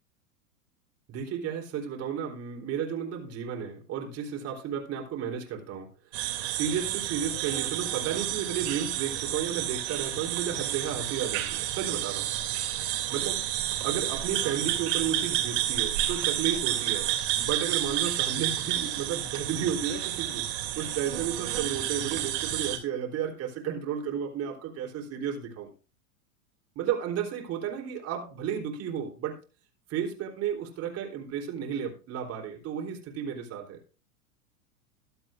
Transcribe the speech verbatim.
देखिए क्या है, सच बताऊँ ना, मेरा जो मतलब जीवन है और जिस हिसाब से मैं अपने आप को मैनेज करता हूँ, सीरियस से सीरियस कंडीशन में पता नहीं क्यों इतनी रील्स देख चुका हूँ या मैं देखता रहता हूँ कि मुझे हर जगह हँसी आ जाती है। सच बता रहा हूँ। मतलब अगर अपनी फैमिली के ऊपर वो चीज़ बीतती है तो तकलीफ होती है। बट अगर मान लो सामने कोई मतलब डेथ भी होती है ना किसी की, उस टाइम पे भी तो सब रोते हैं, मुझे देख के थोड़ी हँसी आ जाती है यार, कैसे कंट्रोल करूँ अपने आप को, कैसे सीरियस दिखाऊँ? मतलब अंदर से एक होता है ना कि आप भले ही दुखी हो बट फेस पे अपने उस तरह का इंप्रेशन नहीं ले ला पा रहे, तो वही स्थिति मेरे साथ है।